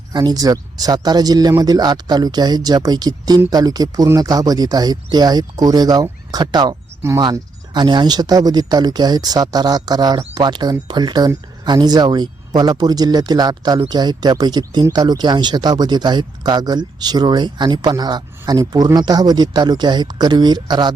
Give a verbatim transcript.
आणि जत। सातारा जिल्ह्यामधील आठ तालुके आहेत, ज्यापैकी तीन तालुके पूर्णतः बाधित आहेत, ते आहेत कोरेगाव, खटाव, मान। आणि अंशतः बाधित तालुके आहेत सातारा, कराड, पाटण, फलटण आणि जावळी। कोल्हापूर जिल्ह्यातील आठ तालुके आहेत, त्यापैकी तीन तालुके अंशतः बाधित आहेत, कागल, शिरोळे आणि पन्हाळा। आणि पूर्णतः बाधित तालुके आहेत करवीर, राज